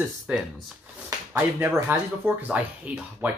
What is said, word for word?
Thins. I have never had these before because I hate white